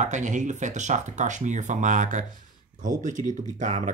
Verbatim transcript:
Daar kan je hele vette zachte kashmir van maken. Ik hoop dat je dit op die camera